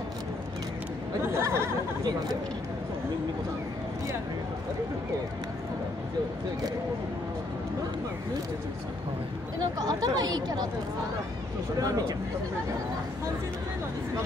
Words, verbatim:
でなんか頭いいキャラとかさ。